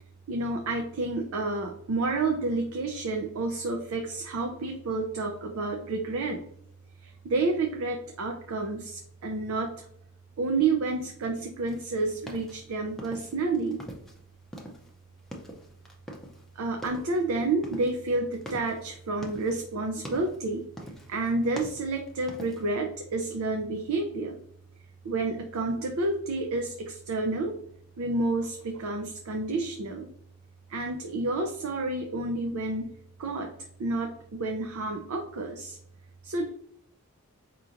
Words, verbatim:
You know, I think uh, moral delegation also affects how people talk about regret. They regret outcomes and not only when consequences reach them personally. Uh, until then, they feel detached from responsibility, and this selective regret is learned behavior. When accountability is external, remorse becomes conditional, and you're sorry only when caught, not when harm occurs. So